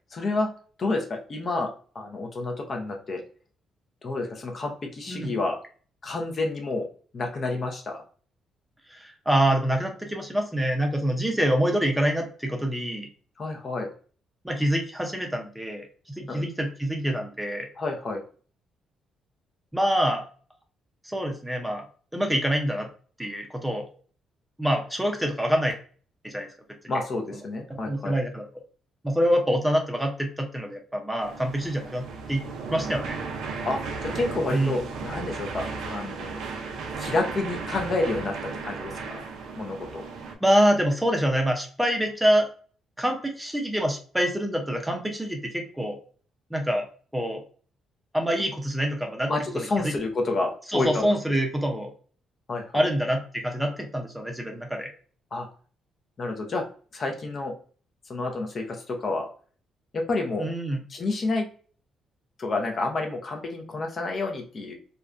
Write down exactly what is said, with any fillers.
それはどうですか？今、あの、大人とかになって、どうですか？その完璧主義うん。は完全にもうなくなりました？ああ、でもなくなった気もしますね。なんかその人生思い通りいかないなっていうことに、はいはい。ま、気づき始めたんで、気づ気づうん。きて気づいてたんで、はいはい。まあ、そうですね、まあ、うまくいかないんだなっていうことを、まあ、小学生とか分かんないじゃないですか、ぶっちゃまあ、け。その、そうですよね。この狭はいはい。い中だと。ま、それをやっぱ大人になって分かってったっていうので、やっぱ、まあ、完璧主義じゃなくなっていきましたよね。あ、じゃ、結構割と、うん。なんでしょうか、あの、気楽に考えるようになったって感じですか？物事を。まあ、でもそうでしょうね。まあ、失敗めっちゃ完璧主義でも失敗するんだったら、完璧主義って結構、なんか、こう、あんまいいことじゃないとかもなっまあ、ちょってことに気づい損することがそうそう、多いかもし損することもはいはい。あるんだなっていう感じになってったんでしょうね、自分の中で。あ、なるほど。じゃあ、最近のその後の生活とかは、やっぱりもううん。気にしないとか、なんかあんまりもう完璧にこなさないようにっていう